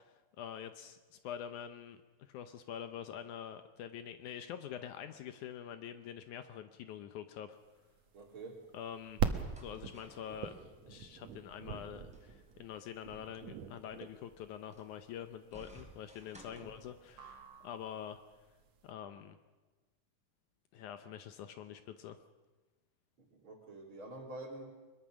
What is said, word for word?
Äh, jetzt Spider-Man Across the Spider-Verse, einer der wenigen, nee, ich glaube sogar der einzige Film in meinem Leben, den ich mehrfach im Kino geguckt habe. Okay. Ähm, so, also ich meine zwar, ich, ich habe den einmal in Neuseeland alleine, alleine geguckt und danach nochmal hier mit Leuten, weil ich den den zeigen wollte. Aber ähm, ja, für mich ist das schon die Spitze. Okay, die anderen beiden?